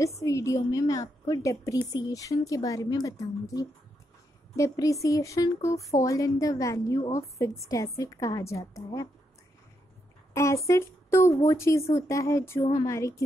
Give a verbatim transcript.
इस वीडियो में मैं आपको डेप्रिसिएशन के बारे में बताऊंगी। डेप्रिसिएशन को fall in the value of fixed asset कहा जाता है। एसेट तो वो चीज़ होता है जो हमारे